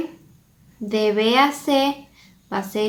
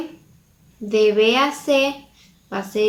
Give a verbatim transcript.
debe hacer va a ser